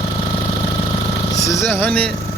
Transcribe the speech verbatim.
Size hani